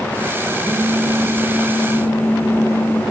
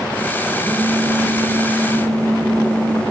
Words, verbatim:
(no speech)